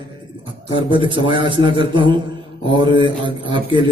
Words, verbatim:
कार्बनिक समायाचना करता हूँ और आपके लिए